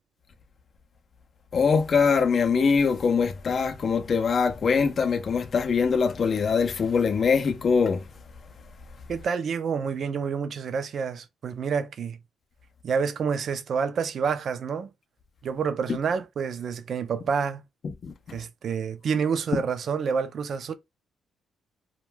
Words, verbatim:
Oscar, mi amigo, ¿cómo estás? ¿Cómo te va? Cuéntame, ¿cómo estás viendo la actualidad del fútbol en México? ¿Qué tal, Diego? Muy bien, yo muy bien, muchas gracias. Pues mira que ya ves cómo es esto, altas y bajas, ¿no? Yo por lo personal, pues desde que mi papá este, tiene uso de razón, le va al Cruz Azul.